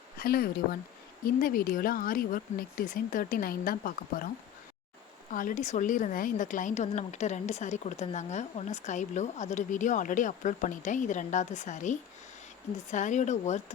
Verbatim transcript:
Hello every one, இந்த வீடியோவில் ஆரி work neck design thirty nine தான் பார்க்க போகிறோம். ஆல்ரெடி சொல்லியிருந்தேன், இந்த கிளைண்ட் வந்து நம்மக்கிட்ட ரெண்டு சாரீ கொடுத்துருந்தாங்க. ஒன்று ஸ்கை ப்ளூ, அதோட வீடியோ ஆல்ரெடி அப்லோட் பண்ணிட்டேன். இது ரெண்டாவது சாரீ. இந்த சாரியோட ஒர்த்